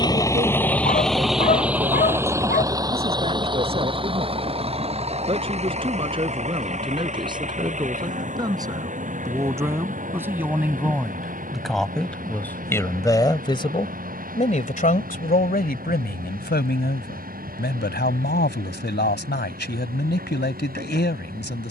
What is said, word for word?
Missus managed herself did not, but she was too much overwhelmed to notice that her daughter had done so. The wardrobe was a yawning void. The carpet was here and there visible. Many of the trunks were already brimming and foaming over. Remembered how marvellously last night she had manipulated the earrings and the